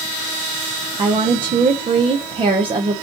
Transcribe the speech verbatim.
I wanted two or three pairs of